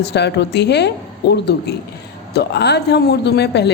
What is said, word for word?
Start होती है उर्दू की। तो आज हम उर्दू में पहले